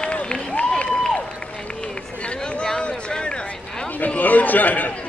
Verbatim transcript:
Hello, China.